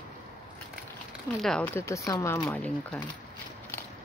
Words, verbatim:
Да, вот это самая маленькая.